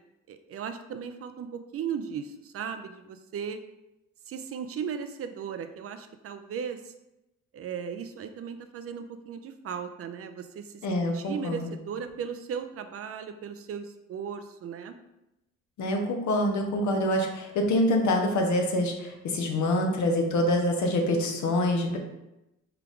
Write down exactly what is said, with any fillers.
E eu acho que também falta um pouquinho disso, sabe, de você se sentir merecedora, que eu acho que talvez, eh, isso aí também está fazendo um pouquinho de falta, né, você se É, eu sentir concordo. merecedora pelo seu trabalho, pelo seu esforço, né. Né, eu concordo, eu concordo, eu acho eu tenho tentado fazer essas esses mantras e todas essas repetições